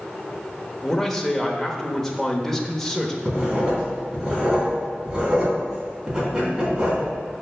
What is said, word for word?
When I say I afterwards find disconcerting.